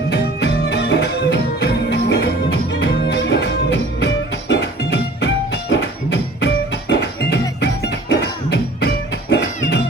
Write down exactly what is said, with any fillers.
(no speech)